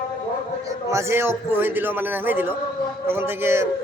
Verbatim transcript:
মাঝে অফ হয়ে দিল, মানে নামিয়ে দিল, তখন থেকে